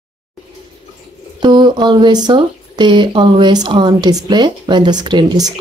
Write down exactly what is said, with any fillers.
To always show, they always on display when the screen is